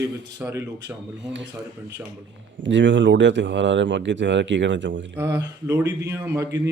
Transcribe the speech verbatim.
ਵਿੱਚ ਸਾਰੇ ਲੋਕ ਸ਼ਾਮਲ ਹੋਣ, ਉਹ ਸਾਰੇ ਪਿੰਡ ਸ਼ਾਮਲ ਹੋਣ। ਜਿਵੇਂ ਹੁਣ ਲੋਹੜੀ ਦਾ ਤਿਉਹਾਰ ਆ ਰਿਹਾ, ਮਾਘੀ ਤਿਉਹਾਰ, ਕੀ ਕਹਿਣਾ ਚਾਹੋਗੇ? ਲੋਹੜੀ ਦੀਆਂ, ਮਾਘੀ ਦੀਆਂ